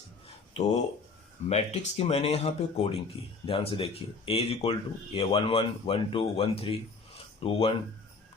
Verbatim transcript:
तो मैट्रिक्स की मैंने यहाँ पे कोडिंग की, ध्यान से देखिए। ए is equal to A one one one two one three to one